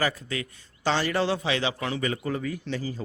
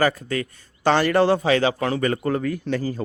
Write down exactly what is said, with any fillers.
ਰੱਖਦੇ ਤਾਂ ਜਿਹੜਾ ਉਹਦਾ ਫਾਇਦਾ ਆਪਾਂ ਨੂੰ ਬਿਲਕੁਲ ਵੀ ਨਹੀਂ ਹੋ